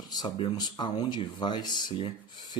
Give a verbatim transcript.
sabermos aonde vai ser feito.